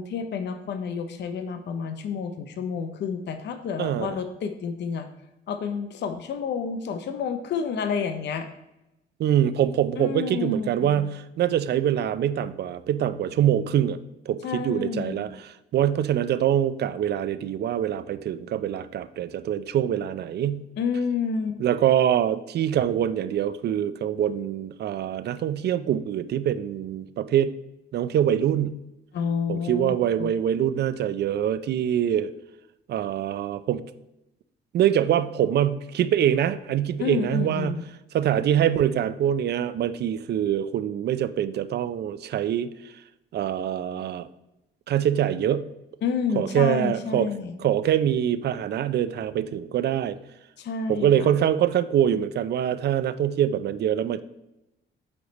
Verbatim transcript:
กรุงเทพไปนครนายกใช้เวลาประมาณชั่วโมงถึงชั่วโมงครึ่งแต่ถ้าเผื่อเแบบว่ารถออติดจริงๆอ่ะเอาเป็นสองชั่วโมงสองชั่วโมงครึ่งอะไรอย่างเงี้ยอืมผมผมอืผมก็คิดอยู่เหมือนกันว่ามน่าจะใช้เวลาไม่ต่ำกว่าไม่ต่ำกว่าชั่วโมงครึ่งอ่ะผมใชคิดอยู่ในใจ่แล้วเพราะเพราะฉะนั้นจะต้องกะเวลาดีๆว่าเวลาไปถึงกับเวลากลับเนี่ยจะเป็นช่วงเวลาไหนอืมแล้วก็ที่กังวลอย่างเดียวคือกังวลเอ่อนักท่องเที่ยวกลุ่มอื่นที่เป็นประเภทนักท่องเที่ยววัยรุ่นอ๋อผมคิดว่าวัยวัยวัยรุ่นน่าจะเยอะที่เอ่อผมเนื่องจากว่าผมมาคิดไปเองนะอันนี้คิดไปอืเองนะว่ามอืมอืมสถานที่ให้บริการพวกเนี้ยบางทีคือคุณไม่จำเป็นจะต้องใช้เอ่อค่าใช้จ่ายเยอะอืมขอใช่แค่ใช่ขอขอแค่มีพาหนะเดินทางไปถึงก็ได้ใช่ผมก็เลยค่ค่ะอนข้างค่อนข้างกลัวอยู่เหมือนกันว่าถ้านักท่องเที่ยวแบบนั้นเยอะแล้วมัน